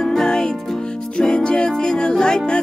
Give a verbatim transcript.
night, strangers in the light.